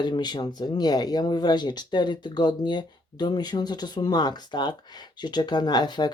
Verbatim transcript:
miesiące. Nie, ja mówię wyraźnie cztery tygodnie do miesiąca czasu max, tak? Się czeka na efekt